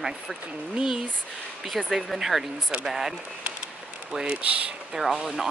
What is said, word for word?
my freaking knees because they've been hurting so bad, which they're all in